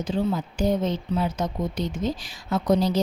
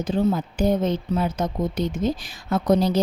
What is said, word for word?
ಇದ್ರು ಮತ್ತೆ ವೆಯ್ಟ್ ಮಾಡ್ತಾ ಕೂತಿದ್ವಿ. ಆ ಕೊನೆಗೆ